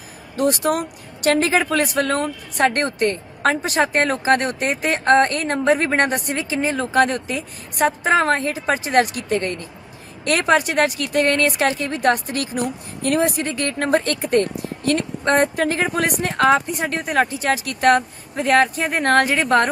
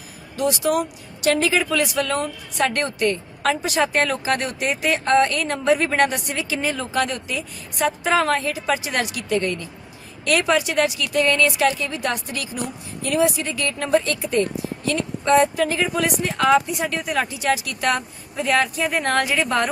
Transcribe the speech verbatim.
ਦੋਸਤੋ, ਚੰਡੀਗੜ੍ਹ ਪੁਲਿਸ ਵੱਲੋਂ ਸਾਡੇ ਉੱਤੇ ਅਣਪਛਾਤਿਆਂ ਲੋਕਾਂ ਦੇ ਉੱਤੇ ਤੇ ਇਹ ਨੰਬਰ ਵੀ ਬਿਨਾਂ ਦੱਸੇ ਵੀ ਕਿੰਨੇ ਲੋਕਾਂ ਦੇ ਉੱਤੇ ਸੱਤ ਧਾਰਾਵਾਂ ਹੇਠ ਪਰਚੇ ਦਰਜ ਕੀਤੇ ਗਏ ਨੇ। ਇਹ ਪਰਚੇ ਦਰਜ ਕੀਤੇ ਗਏ ਨੇ ਇਸ ਕਰਕੇ ਵੀ ਦਸ ਤਰੀਕ ਨੂੰ ਯੂਨੀਵਰਸਿਟੀ ਦੇ ਗੇਟ ਨੰਬਰ ਇੱਕ ਤੇ ਚੰਡੀਗੜ੍ਹ ਪੁਲਿਸ ਨੇ ਆਪ ਹੀ ਸਾਡੇ ਉੱਤੇ ਲਾਠੀਚਾਰਜ ਕੀਤਾ। ਵਿਦਿਆਰਥੀਆਂ ਦੇ ਨਾਲ ਜਿਹੜੇ ਬਾਹਰੋਂ